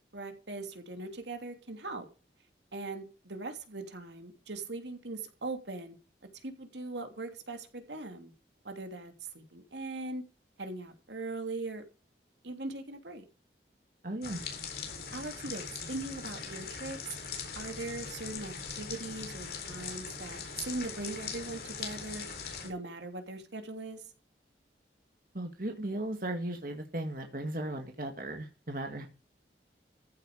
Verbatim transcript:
breakfast or dinner together can help. And the rest of the time, just leaving things open lets people do what works best for them, whether that's sleeping in, heading out early, or even taking a break. Oh, yeah. I'll ask you this, thinking about your trips, are there certain activities or times that seem to bring everyone together, no matter what their schedule is? Well, group meals are usually the thing that brings everyone together, no matter